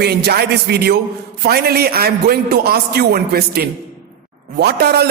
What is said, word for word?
you enjoy this video. Finally, I am going to ask you one question. What are all